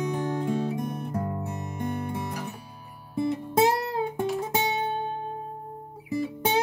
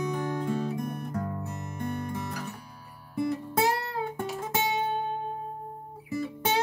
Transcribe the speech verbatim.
(no speech)